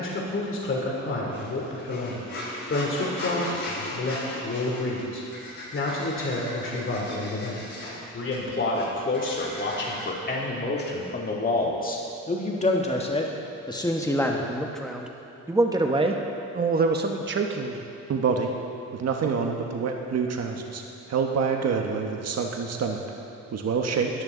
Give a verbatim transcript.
Extra pulls coconut coir and waterproof aligner, throwing swift glances over to the left at the wall of reeds, now to the terror entering barbed wire overhead. Rian plodded closer, watching for any motion from the walls. "Look you don't," I said, as soon as he landed and looked round. "You won't get away. Oh, there was something choking me." Body, with nothing on but the wet blue trousers, held by a girdle over the sunken stomach, was well shaped,